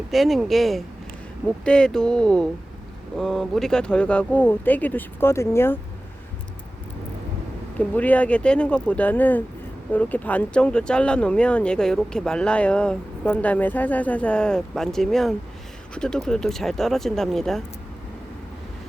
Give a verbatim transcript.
떼는 게 목대에도 어, 무리가 덜 가고 떼기도 쉽거든요. 이렇게 무리하게 떼는 것보다는 이렇게 반 정도 잘라 놓으면 얘가 이렇게 말라요. 그런 다음에 살살살살 만지면 후두둑 후두둑 잘 떨어진답니다.